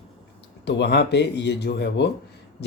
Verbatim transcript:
तो वहाँ पे ये जो है वो